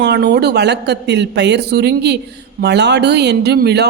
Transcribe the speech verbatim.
மானோடு வழக்கத்தில் பெயர் சுருங்கி மலாடு என்று மிளா